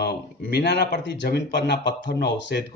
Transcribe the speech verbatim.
મીનાના પરથી જમીન પરના પથ્થરનો અવશેષ